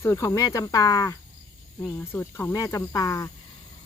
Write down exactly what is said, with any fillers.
สูตรของแม่จำปาสูตรของแม่จำปา